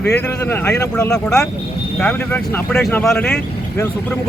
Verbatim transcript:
వేదిక అయినప్పుడల్లా కూడా family pension updation అవ్వాలని మేము సుప్రీం